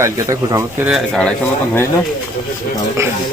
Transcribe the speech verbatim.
আজকে তো খুশামত করে আড়াইশো মতন হয়ে না।